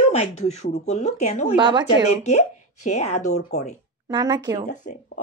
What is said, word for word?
মাধ্যম শুরু করলো কেন বাবাদেরকে সে আদর করে নানাকেও, ঠিক আছে।